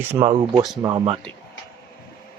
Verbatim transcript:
is maubos mga matik.